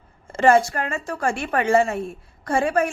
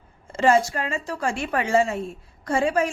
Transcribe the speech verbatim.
राजकारणात तो कधी पडला नाही. खरे पाहिले